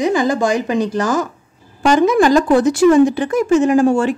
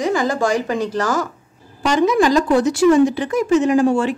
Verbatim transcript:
நல்லா பாயில் பண்ணிக்கலாம். பாருங்க நல்லா கொதிச்சு வந்துட்டு இருக்கு. இப்போ இதில் நம்ம ஒரு